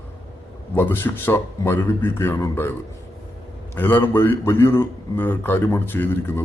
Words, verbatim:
വധശിക്ഷ മരവിപ്പിക്കുകയാണ് ഉണ്ടായത്. ഏതായാലും വലിയൊരു കാര്യമാണ് ചെയ്തിരിക്കുന്നത്.